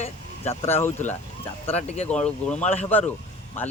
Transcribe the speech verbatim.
ଯାତ୍ରା ହେଉଥିଲା ଯାତ୍ରା ଟିକେ ଗୋଳମାଳ ହେବାରୁ